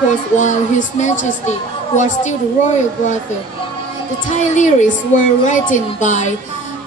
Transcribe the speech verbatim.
Because while His Majesty was still the royal brother, the Thai lyrics were written by